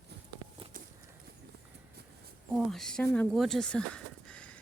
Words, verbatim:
О, ще на Годжесах